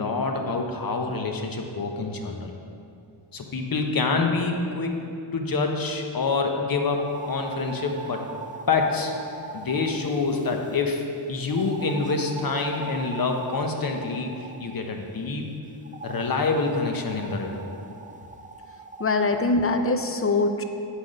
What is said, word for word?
lot about how relationship work in general. So people can be quick to judge or give up on friendship, but pets, they shows that if you invest time and love constantly, you get a deep, reliable connection in the return. Well, I think that is so true.